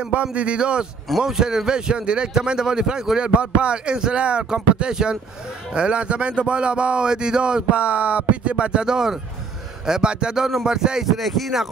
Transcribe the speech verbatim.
Bamdi di dos, motion invasion direttamente fuori Franco, il ball park, insular competition, eh, lanzamento bola abajo di dos para Pichi Bateador, el bateador número seis, Regina.